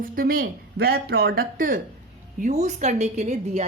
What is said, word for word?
मुफ्त में वह प्रोडक्ट यूज़ करने के लिए दिया